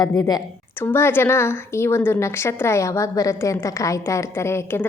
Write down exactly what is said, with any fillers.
ಬಂದಿದೆ. ತುಂಬ ಜನ ಈ ಒಂದು ನಕ್ಷತ್ರ ಯಾವಾಗ ಬರುತ್ತೆ ಅಂತ ಕಾಯ್ತಾ ಇರ್ತಾರೆ. ಯಾಕೆಂದರೆ